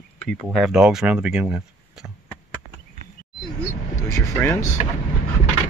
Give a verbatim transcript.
people have dogs around to begin with. So, those are your friends.